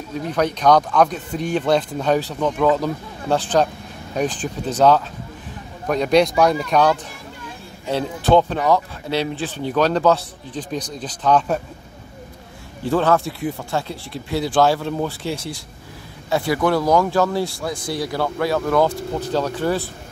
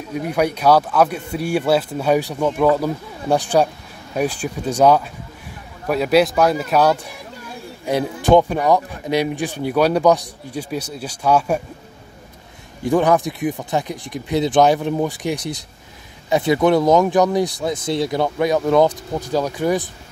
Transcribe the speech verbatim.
the wee white card. I've got three I've left in the house, I've not brought them on this trip. How stupid is that? But you're best buying the card and topping it up, and then just when you go on the bus, you just basically just tap it. You don't have to queue for tickets, you can pay the driver in most cases. If you're going on long journeys, let's say you're going up right up the north to Porto de la Cruz,